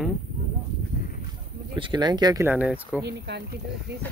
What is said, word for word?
कुछ खिलाएं? क्या खिलाना है इसको? ये निकाल के दो।